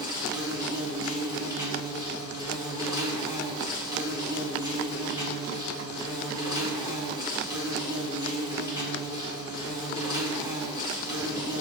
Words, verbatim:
(no speech)